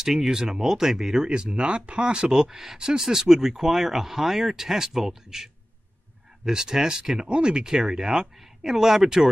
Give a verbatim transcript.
Testing using a multimeter is not possible since this would require a higher test voltage. This test can only be carried out in a laboratory